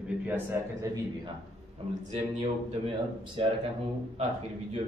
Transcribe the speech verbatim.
بپیاسەکە لە بیبی ها ئەم زێم نییە و دەمێ پرسیارەکان هەموو ئاخر ڤیدیۆ